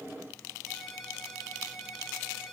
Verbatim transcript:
(no speech)